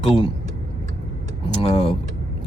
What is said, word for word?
câu uh,